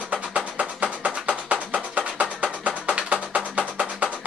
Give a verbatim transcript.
(no speech)